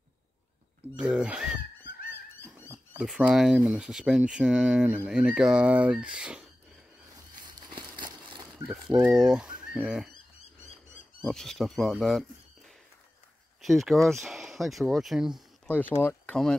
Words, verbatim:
the the frame and the suspension and the inner guards, the floor, yeah, lots of stuff like that. Cheers guys, thanks for watching. Please like, comment,